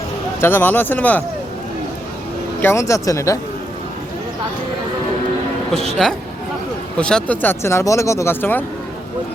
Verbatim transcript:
চাচা ভালো আছেন বা? কেমন চাচ্ছেন এটা? হ্যাঁ পঁচাত্তর চাচ্ছেন। আর বলে কত কাস্টমার?